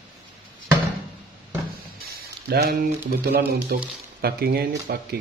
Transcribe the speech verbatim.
Dan kebetulan untuk packingnya ini packing